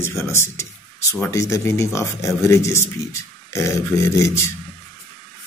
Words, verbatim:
velocity. So what is the meaning of average speed? Average